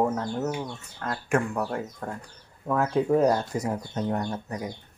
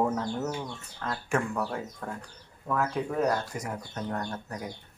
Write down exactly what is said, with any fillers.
Nan itu adem pokoknya peran. Wong adikku ya adus nganggo banyu anget nek.